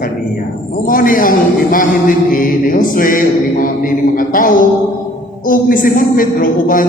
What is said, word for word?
kaniya. Mao ni ang imahen dinhi ni Jose ug ni mga, ni mga tawo ug ni Simon Pedro uban